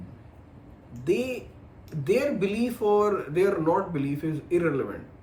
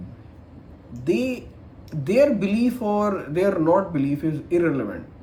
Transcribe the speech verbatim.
they their belief or their not belief is irrelevant.